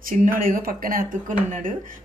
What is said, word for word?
చిన్నోడు ఏగో పక్కనే అతుక్కుని ఉన్నాడు.